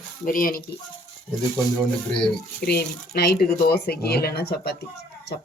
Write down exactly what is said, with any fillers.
பிரியாணிக்கு இது கொஞ்சோண்டு கிரேவி கிரேவி நைட்டுக்கு தோசைக்கு இல்லைன்னா சப்பாத்தி